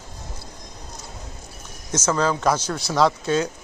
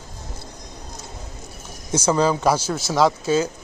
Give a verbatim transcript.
इस समय हम काशी विश्वनाथ के